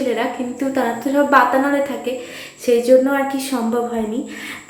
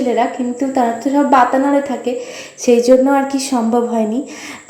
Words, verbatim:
ছেলেরা, কিন্তু তারা তো সব বাতানারে থাকে, সেই জন্য আর কি সম্ভব হয়নি।